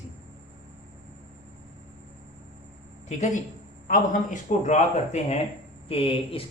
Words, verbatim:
ठीक है जी। अब हम इसको ड्रा करते हैं कि इस